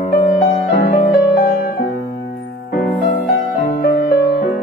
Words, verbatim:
(no speech)